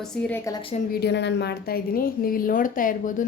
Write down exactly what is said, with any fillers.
ಸೀರೆ ಕಲೆಕ್ಷನ್ ವಿಡಿಯೋನ ನಾನು ಮಾಡ್ತಾ ಇದ್ದೀನಿ. ನೀವು ಇಲ್ಲಿ ನೋಡ್ತಾ ಇರ್ಬೋದು